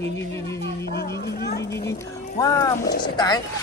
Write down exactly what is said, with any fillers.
Wow, một chiếc xe tải.